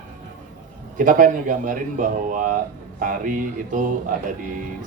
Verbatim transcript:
Kita pengen ngegambarin bahwa tari itu ada di